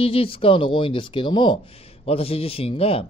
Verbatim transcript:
シージー 使うのが多いんですけども、私自身が